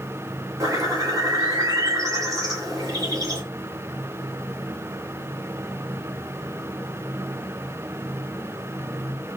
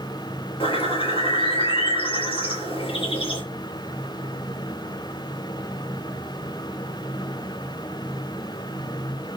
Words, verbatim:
(no speech)